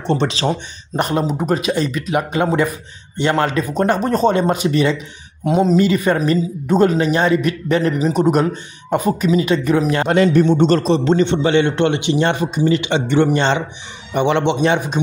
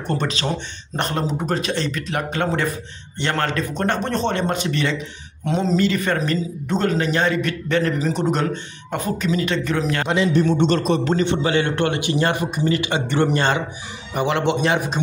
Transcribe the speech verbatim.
compétition ndax la mu dugal ci ay but la la mu def Yamal defu ko ndax bu ñu xoolee match bii rek moom mii di Fermin dugal na ñaari but benn bi mi ngi ko dugal a fukki minutes ak juróom-ñaar beneen bi mu dugal ko bu ni footballé lu toll ci ñaar fukki minutes ak juróom-ñaar wala boog ñaar fukki